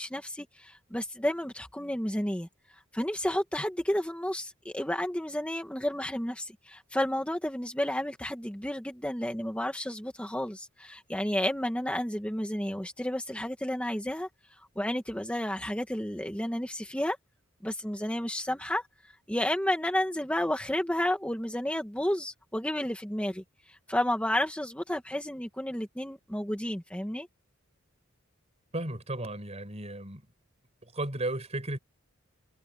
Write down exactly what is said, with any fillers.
باحطش نفسي، بس دايمًا بتحكمني الميزانية، فنفسي أحط حد كده في النُص يبقى عندي ميزانية من غير ما أحرم نفسي، فالموضوع ده بالنسبة لي عامل تحدي كبير جدًا، لإني ما باعرفش أضبطها خالص، يعني يا إما إن أنا أنزل بميزانية واشتري بس الحاجات اللي أنا عايزاها، وعيني تبقى زايغة على الحاجات ال اللي أنا نفسي فيها، بس الميزانية مش سامحة، يا إما إن أنا أنزل بقى وأخربها والميزانية تبوظ وأجيب اللي في دماغي، فما باعرفش أضبطها بحيث إن يكون الاتنين موجودين، فاهمني؟ فاهمِك طبعًا، يعني آمم، مقدّر أوي فكرة